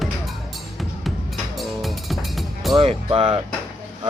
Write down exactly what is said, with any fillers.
โอ้เฮ้ยปลา